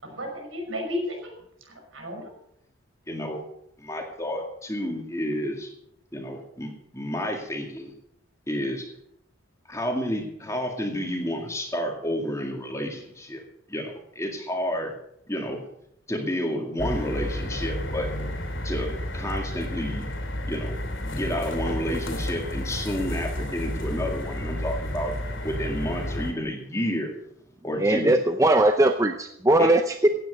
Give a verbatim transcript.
But it may be technical. I don't, I don't know. You know, my thought too is, you know, m- my thinking is how many, how often do you want to start over in a relationship? You know, it's hard, you know, to build one relationship, but to constantly, you know, get out of one relationship and soon after get into another one. And I'm talking about within months or even a year or And two. that's the one right there, preach. Boy, that's